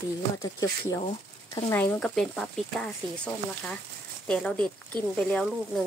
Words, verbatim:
สีก็จะเขียวๆข้างในมันก็เป็นปาปริก้าสีส้มนะคะแต่เราเด็ดกินไปแล้วลูกหนึ่ง